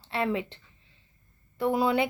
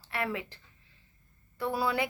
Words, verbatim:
Emit. तो उन्होंने